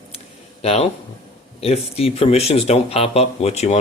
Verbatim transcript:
Now, if the permissions don't pop up what you want